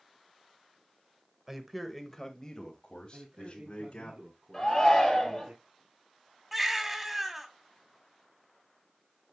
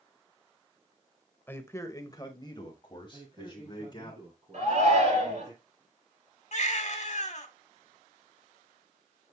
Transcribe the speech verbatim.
I appear incognito, of course, appear as you incognito. may gather, of course.